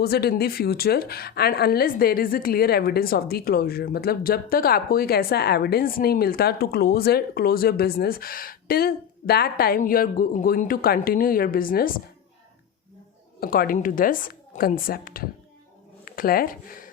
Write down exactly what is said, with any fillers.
it in the future and unless there is a clear evidence of the closure. मतलब जब तक आपको एक ऐसा evidence नहीं मिलता to close it, close your business, till that time you are go- going to continue your business according to this concept. Clear?